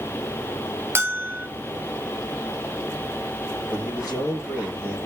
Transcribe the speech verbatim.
When he was younger,